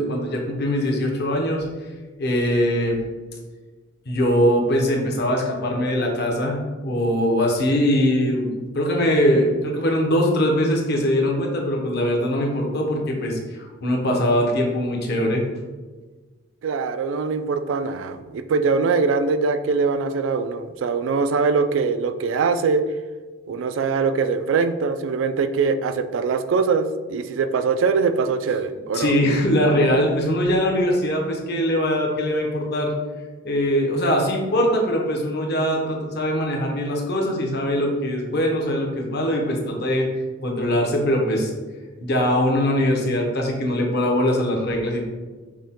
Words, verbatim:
Cuando ya cumplí mis dieciocho años, eh, yo pues empezaba a escaparme de la casa o, o así y creo que me, creo que fueron dos o tres veces que se dieron cuenta, pero pues la verdad no me importó porque pues uno pasaba tiempo muy chévere. Claro, no le importa nada. Y pues ya uno de grande, ya qué le van a hacer a uno. O sea, uno sabe lo que, lo que hace, uno sabe a lo que se enfrenta, simplemente hay que aceptar las cosas y si se pasó chévere, se pasó chévere, ¿o Sí, no? la real, pues uno ya en la universidad, pues qué le va, qué le va a importar. Eh, o sea, sí importa, pero pues uno ya trata- sabe manejar bien las cosas y sabe lo que es bueno, sabe lo que es malo y pues trata de controlarse, pero pues ya uno en la universidad casi que no le para bolas a las reglas y